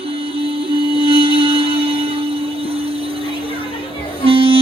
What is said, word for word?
(no speech)